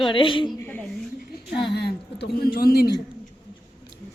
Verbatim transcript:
করে। হ্যাঁ হ্যাঁ নন্দিনী